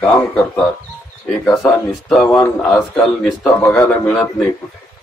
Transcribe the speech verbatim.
काम करतात. एक असा निष्ठावान आजकाल निष्ठा बघायला मिळत नाही कुठे.